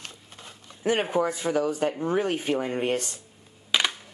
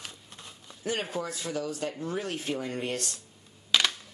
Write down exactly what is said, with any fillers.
And then, of course, for those that really feel envious,